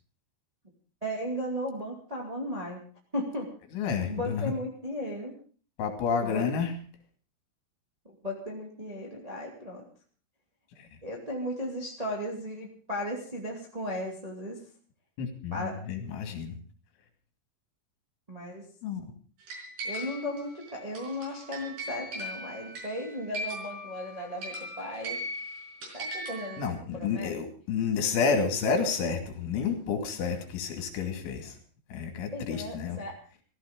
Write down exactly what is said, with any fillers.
É, enganou o banco, tá bom demais. Pois O é, banco tem muito dinheiro. pra pôr a grana. O banco tem muito dinheiro. Aí pronto. Eu tenho muitas histórias e parecidas com essas, vezes, Uhum, eu imagino. mas Não. eu não dou muito. ca- Eu não acho que é muito certo, não. Mas fez, enganou o banco, não era nada a ver com o pai. Essa coisa de se Não, n- comprometer. eu, n- zero, zero certo. Nem um pouco certo que isso, isso que ele fez. É, que é Pois triste, é, né? será?